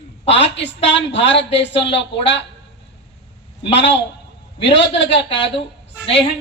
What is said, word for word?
పాకిస్తాన్ భారతదేశంలో కూడా మనం విరోధులుగా కాదు, స్నేహంగా